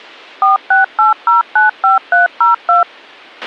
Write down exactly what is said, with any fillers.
(no speech)